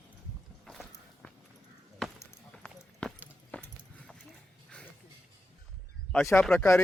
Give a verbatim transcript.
अशा प्रकारे